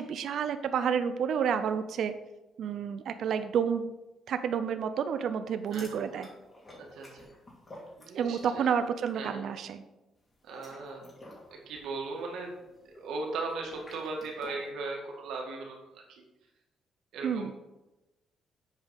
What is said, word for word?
বিশাল একটা পাহাড়ের উপরে ওরে আবার হচ্ছে উম একটা লাইক ডোম থাকে ডোমের মতন ওটার মধ্যে বন্দি করে দেয়। আচ্ছা, আচ্ছা। এবং তখন আমার প্রচন্ড কান্না আসে। আ কি বলবো মানে ও তাহলে সত্যবাদী বা এই হয়ে কোনো লাভই হলো না নাকি? হুম। এরকম?